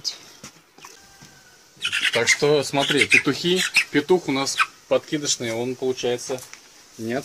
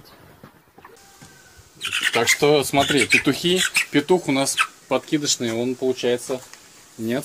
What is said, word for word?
Так что смотри, петухи, петух у нас подкидышный, он получается нет.